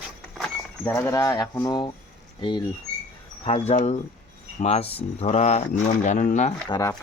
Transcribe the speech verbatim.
যারা যারা এখনও এই ফাঁস জাল মাছ ধরা নিয়ম জানেন না তারা